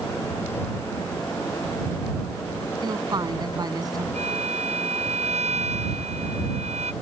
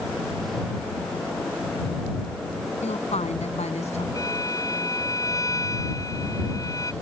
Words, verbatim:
You'll find that by this time.